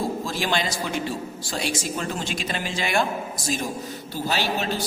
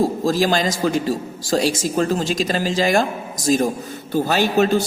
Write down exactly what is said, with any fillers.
और ये minus forty two, so x equal to मुझे कितना मिल जाएगा, जीरो। तो y इक्वल टू